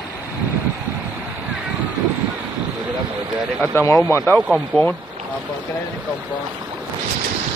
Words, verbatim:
આ તમારું બતાવો કમ્પાઉન્ડ. આ પકડાય ને કમ્પાઉન્ડ.